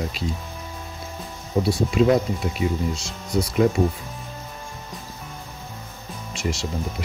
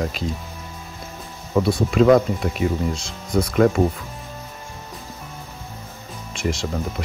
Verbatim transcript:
jak i od osób prywatnych, tak i również ze sklepów. Czy jeszcze będę